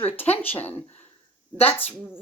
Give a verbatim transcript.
attention, that's